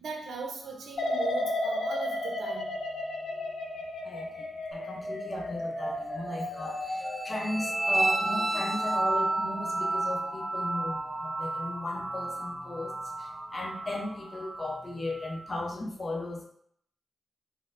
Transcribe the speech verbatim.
that loud switching modes all of the time. I agree. I completely agree with that. You know, like uh, trends, uh, you know, trends and all it moves because of people move. Uh, like you know, one person posts and ten people copy it and thousand follows